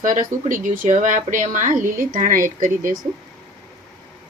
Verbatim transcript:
સરસ ઉકળી ગયું છે। હવે આપણે એમાં લીલી ધાણા એડ કરી દઈશું।